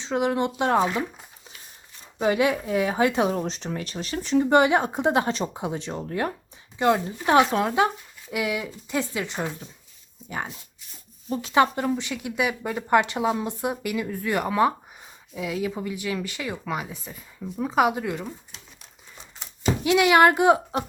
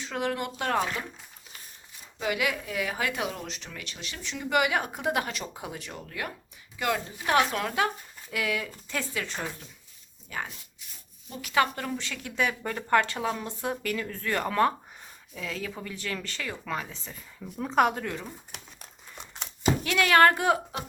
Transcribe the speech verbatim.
Şuralara notlar aldım. Böyle e, haritalar oluşturmaya çalıştım. Çünkü böyle akılda daha çok kalıcı oluyor. Gördüğünüz gibi daha sonra da e, testleri çözdüm. Yani bu kitapların bu şekilde böyle parçalanması beni üzüyor ama e, yapabileceğim bir şey yok maalesef. Bunu kaldırıyorum. Yine yargı